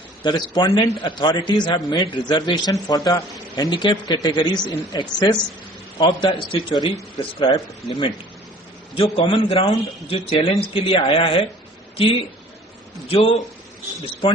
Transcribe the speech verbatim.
The respondent authorities have made reservation for the handicapped categories in excess of the statutory prescribed limit. जो common ground जो challenge के लिए आया है कि जो